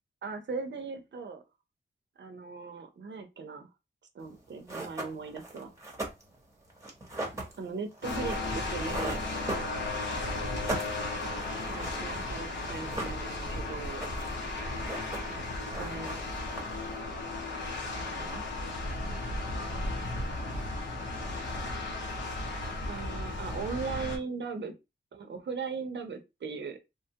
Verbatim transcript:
あ、それで言うと、あのー、何やっけな。ちょっと待って、名前思い出すわ。あの、ネットフリックスで、オンラインラブ、オフラインラブっていう